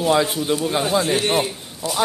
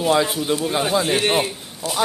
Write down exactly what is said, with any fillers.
外厝都无共款的哦。